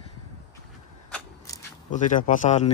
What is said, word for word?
Well, they have